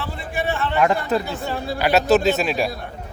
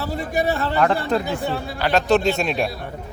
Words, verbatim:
আটাত্তর দিচ্ছি আটাত্তর দিচ্ছেন এটা